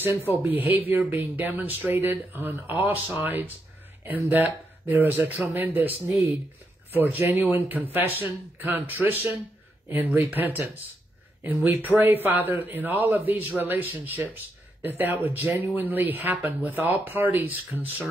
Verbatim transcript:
sinful behavior being demonstrated on all sides, and that there is a tremendous need for genuine confession, contrition, and repentance. And we pray, Father, in all of these relationships, that that would genuinely happen with all parties concerned.